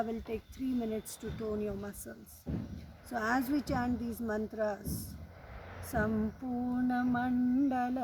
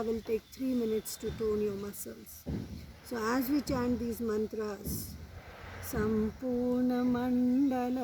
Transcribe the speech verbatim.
will take three minutes to tone your muscles. So as we chant these mantras, Sampurna Mandala